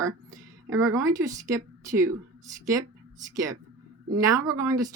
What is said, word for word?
And we're going to skip two. Skip, skip. Now we're going to start